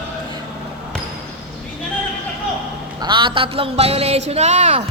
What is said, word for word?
Nakatatlong violation na.